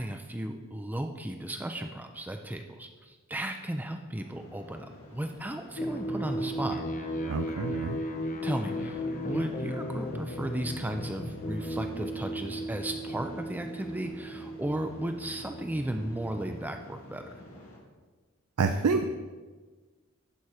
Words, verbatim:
a few low-key discussion prompts at tables. That can help people open up without feeling put on the spot. Okay. Tell me, would your group prefer these kinds of reflective touches as part of the activity, or would something even more laid back work better? I think